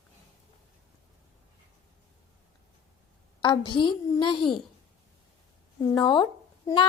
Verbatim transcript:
अभी नहीं, not now.